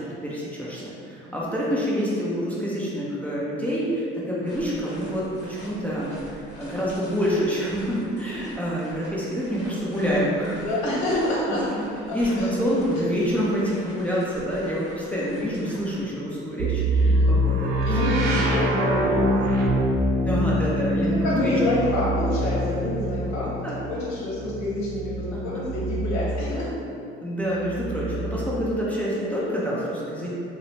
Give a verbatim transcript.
пересечешься. А во-вторых, еще есть у русскоязычных э, людей такая привычка, ну вот почему-то гораздо больше, чем э, европейский язык, мне кажется, гуляем. Есть инновационно уже вечером пойти прогуляться, да, я вот постоянно вижу, слышу еще русскую речь. Да, да, да. Ну, как и лайфхак получается, я не знаю как. Хочешь с русскоязычными познакомиться, иди гулять. Да, между прочим. Но поскольку я тут общаюсь не только там с русскоязычными,